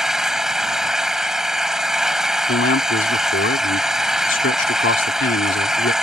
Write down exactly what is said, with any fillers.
clamp was the foot and stretched across the pane was a whip